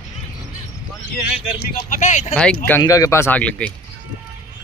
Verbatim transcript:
ये है गर्मी का। भाई गंगा के पास आग लग गई।